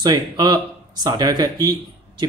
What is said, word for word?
所以二少掉一个一。